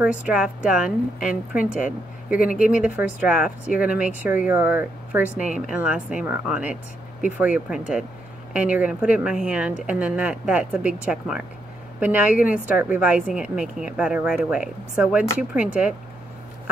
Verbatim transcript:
first draft done and printed, you're going to give me the first draft. You're going to make sure your first name and last name are on it before you print it. And you're going to put it in my hand, and then that, that's a big check mark. But now you're going to start revising it and making it better right away. So once you print it,